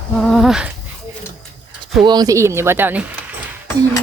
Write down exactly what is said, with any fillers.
อ๋อผู้วงสิอิ่มนี่บ่เจ้านี่